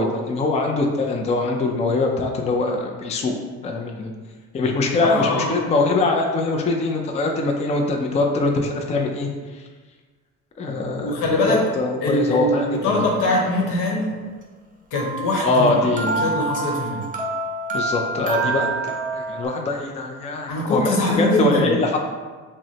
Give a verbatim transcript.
إن هو عنده الtalent، هو عنده الموهبة بتاعته اللي هو بيسوق، فاهم يعني. هي مش مشكلة مش مشكلة موهبة على قد ما هي مشكلة إيه، إن أنت غيّرت المكان وأنت متوتر وأنت مش عارف تعمل إيه. آآ وخلي بالك فبجد ال- كويس، هو ال- واقعي جدًا الطرده يعني. بتاعت ميت هان كانت واحده آه من دي اكتر الماتشات اللي حصلت في الفيلم. بالضبط، آه دي بقى بتبقى يعني الواحد بقى إيه ده، ياه! انا هو كنت مات بجد زعلان والّا إيه اللي جدا. حصل؟